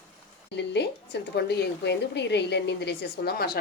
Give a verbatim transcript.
వెల్లుల్లి చింతపండు వేగిపోయింది. ఇప్పుడు ఈ రొయ్యలన్నీ ఇందులో వేసేసుకుందాం. మసాలా